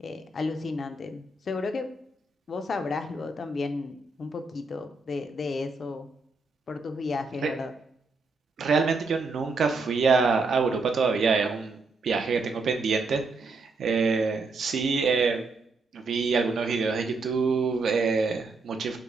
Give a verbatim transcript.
eh, alucinante. Seguro que vos sabrás luego también un poquito de, de eso por tus viajes, Re- ¿verdad? Realmente yo nunca fui a, a Europa todavía, es un viaje que tengo pendiente. Eh, sí, eh, vi algunos videos de YouTube, eh, mucha